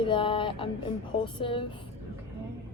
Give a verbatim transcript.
That I'm impulsive. Okay.